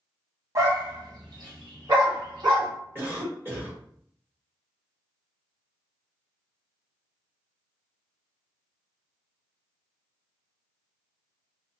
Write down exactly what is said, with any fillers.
(no speech)